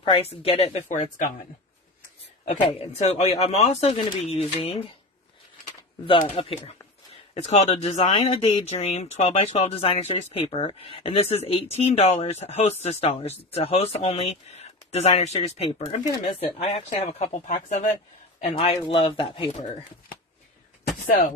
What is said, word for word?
price. Get it before it's gone. Okay, and so I'm also going to be using the, up here. It's called a Design a Daydream twelve by twelve designer series paper. And this is eighteen dollars, Hostess dollars. It's a host only designer series paper. I'm going to miss it. I actually have a couple packs of it, and I love that paper. So